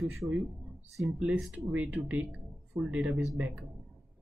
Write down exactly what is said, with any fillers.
to show you simplest way to take full database backup.